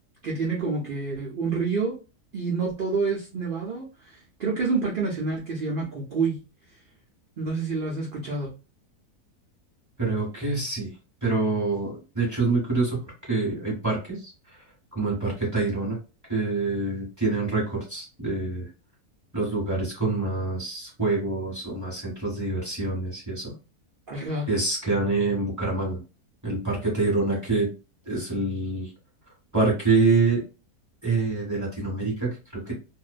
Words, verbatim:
que tiene como que un río y no todo es nevado. Creo que es un parque nacional que se llama Cucuy. No sé si lo has escuchado. Creo que sí, pero de hecho es muy curioso porque hay parques, como el Parque Tayrona, que tienen récords de los lugares con más juegos o más centros de diversiones y eso. Ajá. Es, quedan en Bucaramanga. El Parque Tayrona, que es el parque eh, de Latinoamérica que creo que